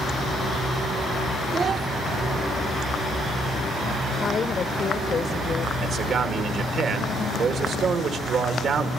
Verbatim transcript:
It's a gami in Japan. There's a stone which draws down